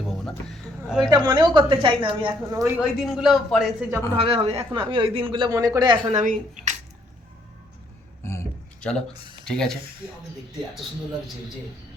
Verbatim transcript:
পাবো না, ওইটা মনেও করতে চাই না আমি এখন। ওই ওই দিনগুলো পরে এসে যখন হবে হবে, এখন আমি ওই দিনগুলো মনে করে এখন আমি হুম চলো ঠিক আছে। দেখতে এত সুন্দর লাগছে যে